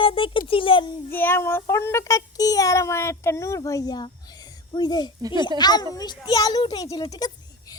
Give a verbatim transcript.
দেখেছিলেন যে আমার অন্য কাকি আর আমার একটা নূর ভাইয়া ওই যে আর মিষ্টি আলু উঠেছিল, ঠিক আছে।